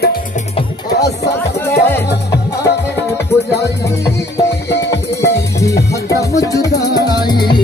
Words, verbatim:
पुजाई खत्म जुदाई।